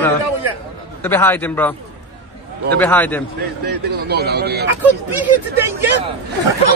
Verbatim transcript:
They'll be hiding, bro. They'll be hiding. They, they, they don't know now. I couldn't be here today, yeah?